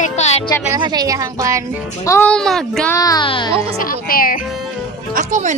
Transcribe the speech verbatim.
Kuan, siya, may nasa siya iyahang kuan. Oh my God! Oo, kasi mo. Fair. Ako man.